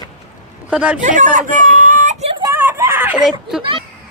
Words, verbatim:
Bu kadar bir şey kaldı. Evet.